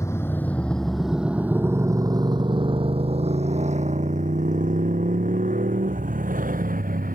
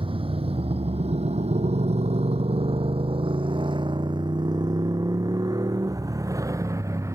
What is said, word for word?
(no speech)